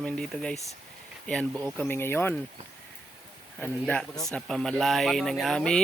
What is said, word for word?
Dito guys, ayan, buo kami ngayon, handa sa pamalay ng aming